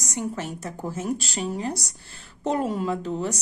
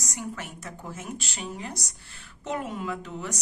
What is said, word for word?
cinquenta correntinhas, pulo uma, duas,